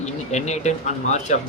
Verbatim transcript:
in N I T on March of